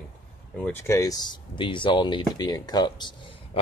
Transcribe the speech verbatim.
in which case these all need to be in cups.